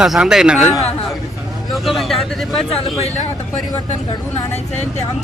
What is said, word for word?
सांगताय ना लोक म्हणतात ते बस झालं पहिलं आता परिवर्तन घडवून आणायचं आहे ते